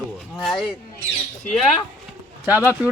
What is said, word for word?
ચા બા